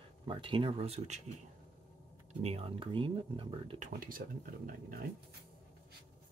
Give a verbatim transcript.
Martina Rosucci, neon green, numbered twenty-seven out of ninety-nine.